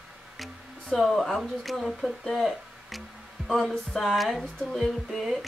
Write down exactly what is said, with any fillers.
So I'm just going to put that on the side just a little bit.